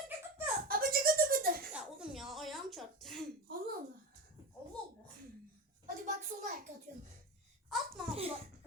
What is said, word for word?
Ya oğlum ya ayağım çarptı. Allah Allah. Allah Allah. Hadi bak sol ayak atıyorum. Atma abla.